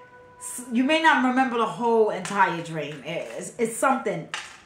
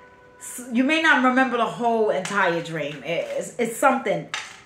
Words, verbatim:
You may not remember the whole entire dream. It's, it's something.